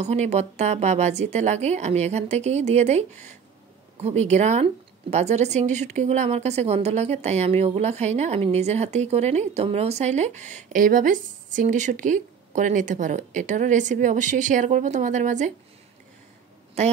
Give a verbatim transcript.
যখনই ভর্তা বা ভাজিতে লাগে আমি এখান থেকেই দিয়ে দেই। খুবই গ্রান। বাজারে চিংড়ি শুটকিগুলো আমার কাছে গন্ধ লাগে, তাই আমি ওগুলা খাই না, আমি নিজের হাতেই করে নিই। তোমরাও চাইলে এইভাবে চিংড়ি শুটকি করে নিতে পারো। এটারও রেসিপি অবশ্যই শেয়ার করবো তোমাদের মাঝে।